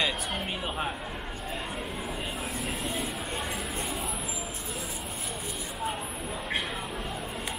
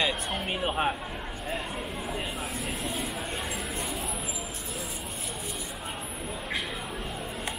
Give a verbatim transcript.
哎，聪明的话。